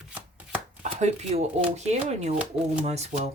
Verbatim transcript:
I hope you are all here and you're all most welcome.